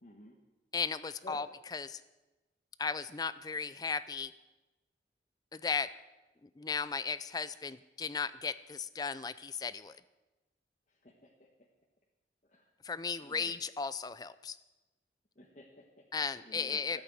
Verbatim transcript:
And it was all Well because I was not very happy that n now my ex-husband did not get this done like he said he would. For me, rage Yeah. also helps. And it it it